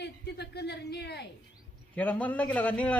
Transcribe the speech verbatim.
तिथं कलर निळा आहे. त्याला म्हणलं की लगा निळा